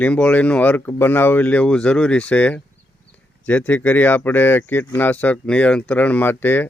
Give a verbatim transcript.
લીંબોળીનું અર્ક બનાવી લેવું જરૂરી છે, જેથી કરી આપણે કીટનાશક નિયંત્રણ માટે